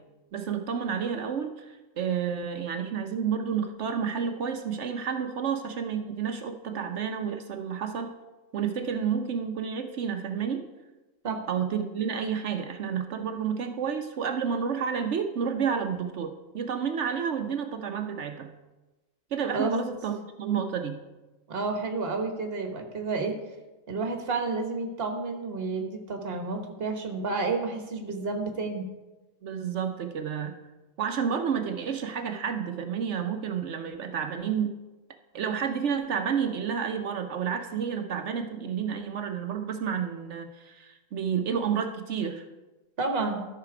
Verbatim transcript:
بس نطمن عليها الاول. آه يعني احنا عايزين برضو نختار محل كويس، مش اي محل وخلاص، عشان ما يديناش قطة تعبانة ويحصل اللي حصل ونفتكر ان ممكن يكون العيب فينا، فاهماني؟ صح. او تنقل لنا اي حاجة. احنا هنختار برضو مكان كويس، وقبل ما نروح على البيت نروح بيها على الدكتور يطمنا عليها ويدينا التطعيمات بتاعتها. كده يبقى احنا خلاص خلاص. اطمنا من النقطة دي. اه حلو قوي كده، يبقى كده ايه، الواحد فعلا لازم يطمن ويدي التطعيمات وكده عشان بقى ايه ما يحسش بالذنب تاني. بالظبط كده. وعشان برضو ما تنقلش حاجة لحد، فاهماني؟ يعني ممكن لما يبقى تعبانين، لو حد فينا تعبان ينقل لها اي مرض، او العكس هي لو تعبانه تنقل لنا اي مرض. انا برضه بسمع ان بينقلوا امراض كتير. طبعا.